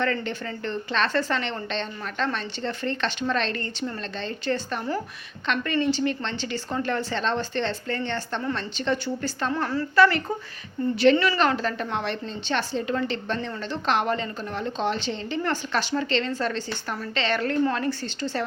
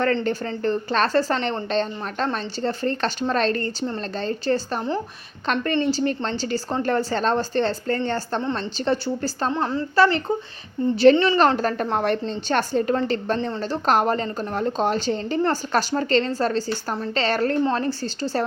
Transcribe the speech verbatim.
Different different classes అనేవి ఉంటాయి అన్నమాట. మంచిగా ఫ్రీ కస్టమర్ ఐడి ఇచ్చి మిమ్మల్ని గైడ్ చేస్తాము. కంపెనీ నుంచి మీకు మంచి డిస్కౌంట్ లెవెల్స్ ఎలా వస్తాయో ఎక్స్ప్లెయిన్ చేస్తాము, మంచిగా చూపిస్తాము. అంతా మీకు జెన్యూన్గా ఉంటుందంట మా వైపు నుంచి. అసలు ఎటువంటి ఇబ్బంది ఉండదు. కావాలి అనుకున్న వాళ్ళు కాల్ చేయండి. మేము అసలు కస్టమర్కి ఏమేమి సర్వీస్ ఇస్తామంటే early morning six to seven